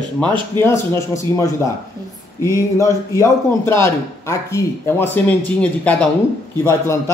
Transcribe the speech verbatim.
mais crianças nós conseguimos ajudar. E, nós, e ao contrário, aqui é uma sementinha de cada um que vai plantar.